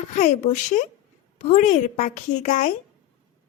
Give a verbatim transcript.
পাখায় বসে ভোরের পাখি গায়।